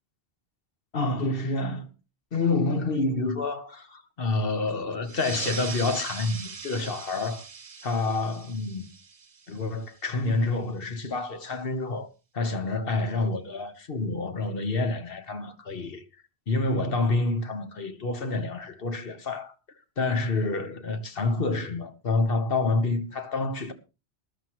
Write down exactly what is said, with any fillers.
啊，对，是这样的。因为我们可以，比如说，呃，再写的比较惨一点，这个小孩儿他，嗯，比如说成年之后或者十七八岁参军之后，他想着，哎，让我的父母，让我的爷爷奶奶他们可以，因为我当兵，他们可以多分点粮食，多吃点饭。但是，呃，残酷的是什么？当他当完兵，他当去